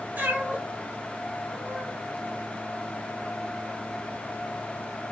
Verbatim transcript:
(no speech)